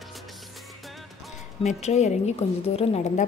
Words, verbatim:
metro இறங்கி கொஞ்சம் தூரம் நடந்தால்